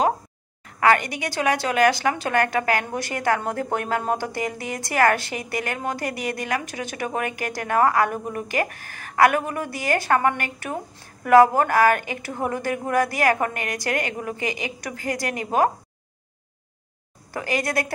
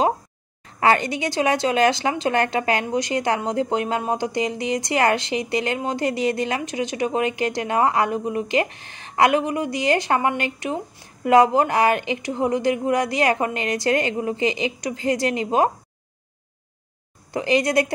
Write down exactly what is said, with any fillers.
আর এদিকে চুলায় চলে আসলাম। চুলায় একটা প্যান বসিয়ে তার মধ্যে পরিমাণ মতো তেল দিয়েছি আর সেই তেলের মধ্যে দিয়ে দিলাম ছোট ছোট করে কেটে নেওয়া আলুগুলোকে। আলুগুলো দিয়ে সামান্য একটু লবণ আর একটু হলুদের গুঁড়া দিয়ে এখন নেড়েচেড়ে এগুলোকে একটু ভেজে নিব। তো এই যে দেখতে